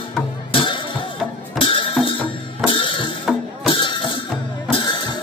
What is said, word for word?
(no speech)